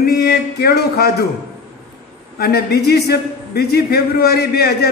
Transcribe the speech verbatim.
કેળું ખાધું અને બીજી બીજી ફેબ્રુઆરી બે હજાર